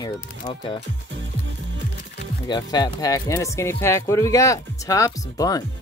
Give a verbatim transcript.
Here, okay. We got a fat pack and a skinny pack. What do we got? Topps Bunt.